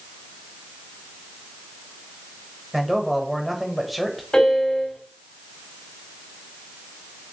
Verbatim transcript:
Sandoval wore nothing but shirt.